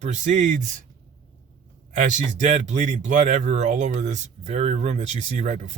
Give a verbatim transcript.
proceeds, as she's dead, bleeding blood everywhere all over this very room that you see right before